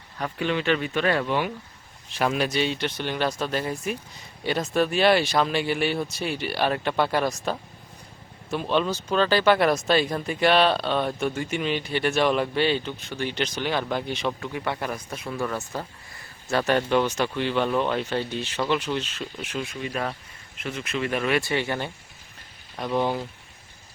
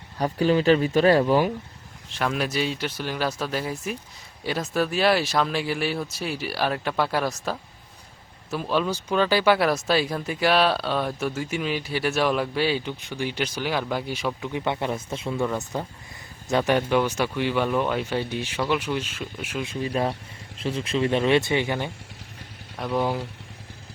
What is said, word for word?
Half kilometre ভিতরে, এবং সামনে যে ইটের সিলিং রাস্তা দেখাইছি এই রাস্তা দিয়া এই সামনে গেলেই হচ্ছে আরেকটা পাকা রাস্তা। তো অলমোস্ট পুরাটাই পাকা রাস্তা, এখান থেকে তো দুই তিন মিনিট হেঁটে যাওয়া লাগবে। এইটুক শুধু ইটের সিলিং, আর বাকি সবটুকুই পাকা রাস্তা, সুন্দর রাস্তা। যাতায়াত ব্যবস্থা খুবই ভালো, ওয়াইফাই ডিশ সকল সুবিধা সুযোগ সুবিধা রয়েছে এখানে। এবং